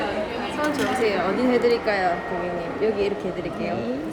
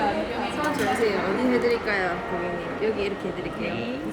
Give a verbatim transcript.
손 줘보세요. 어디 해드릴까요, 고객님? 여기 이렇게 해드릴게요.